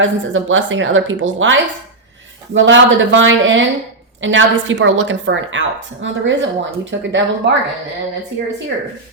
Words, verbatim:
presence is a blessing in other people's lives. You allowed the divine in, and now these people are looking for an out. Oh, there isn't one. You took a devil's bargain, and it's here, it's here.